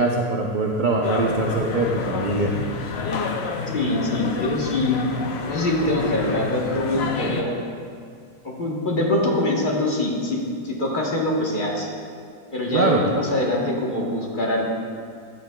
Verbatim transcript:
para poder trabajar y estar cerca de tu familia. Sí, sí, eso sí, eso sí tengo que hablarlo. Pues de pronto comenzando, sí, sí, si toca hacerlo, pues se hace. Pero ya claro, más adelante como buscar algo.